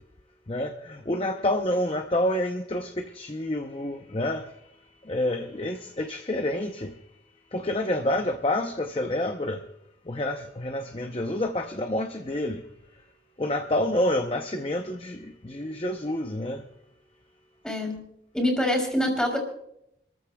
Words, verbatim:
né? O Natal não, o Natal é introspectivo, né? É, é, é diferente, porque na verdade a Páscoa celebra o renascimento de Jesus a partir da morte dele. O Natal não, é o nascimento de, de Jesus, né? É. E me parece que Natal